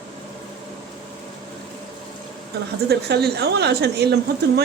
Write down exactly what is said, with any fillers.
انا حطيت الخل الاول عشان ايه لما احط الميه